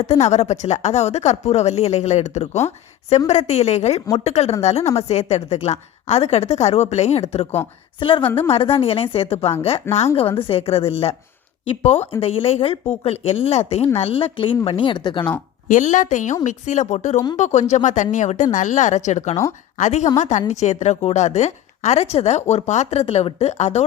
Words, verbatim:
அடுத்து நவரப்பச்சிலை, அதாவது கற்பூரவல்லி இலைகளை எடுத்திருக்கோம். செம்பருத்தி இலைகள் மொட்டுக்கள் இருந்தாலும் நம்ம சேர்த்து எடுத்துக்கலாம். அதுக்கடுத்து கருவேப்பிலையும் எடுத்திருக்கோம். சிலர் வந்து மருதாணி இலையும் சேர்த்துப்பாங்க, நாங்கள் வந்து சேர்க்கறது இல்லை. இப்போது இந்த இலைகள் பூக்கள் எல்லாத்தையும் நல்லா க்ளீன் பண்ணி எடுத்துக்கணும். எல்லாத்தையும் மிக்சியில் போட்டு ரொம்ப கொஞ்சமாக தண்ணியை விட்டு நல்லா அரைச்செடுக்கணும். அதிகமாக தண்ணி சேர்த்துடக்கூடாது. அரைச்சதை ஒரு பாத்திரத்தில் விட்டு அதோட